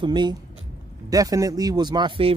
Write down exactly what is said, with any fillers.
for me. Definitely was my favorite.